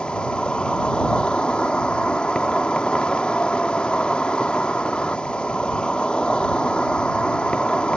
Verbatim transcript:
(no speech)